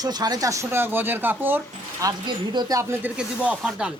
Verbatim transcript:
সাড়ে চারশো টাকা গজের কাপড়। আজকে ভিডিওতে আপনাদেরকে দিব অফার দাম